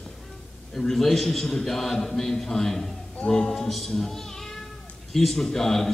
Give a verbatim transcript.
a relationship with God that mankind broke through sin. Peace with God.